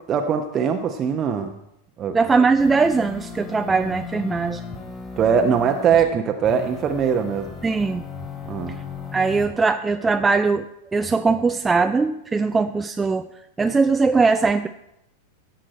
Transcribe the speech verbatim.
há quanto tempo, assim, na... Já faz mais de dez anos que eu trabalho na enfermagem. Tu é, não é técnica, tu é enfermeira mesmo? Sim. Ah. Aí eu, tra eu trabalho, eu sou concursada, fiz um concurso, eu não sei se você conhece a empresa